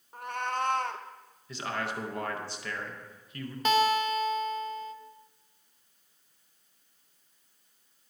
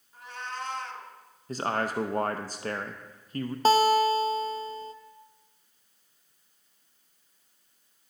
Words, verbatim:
His eyes were wide and staring. He...